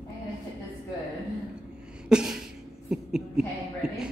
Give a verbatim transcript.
I'm gonna hit this good. Okay, ready?